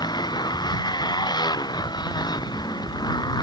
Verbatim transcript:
(no speech)